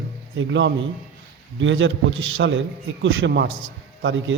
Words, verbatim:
এগুলো আমি দুই হাজার পঁচিশ সালের একুশে মার্চ তারিখে